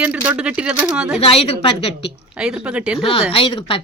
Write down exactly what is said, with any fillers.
ಏನ್ರಿ ದೊಡ್ಡ ಗಟ್ಟಿ ಅದ ಇದು ಐದು ರೂಪಾಯಿ ಗಟ್ಟಿ ಐದು ರೂಪಾಯಿ ಗಟ್ಟಿ ಏನ್ರಿ ಐದು ರೂಪಾಯಿ